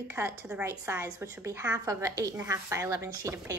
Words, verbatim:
cut to the right size, which would be half of an eight and a half by eleven sheet of paper.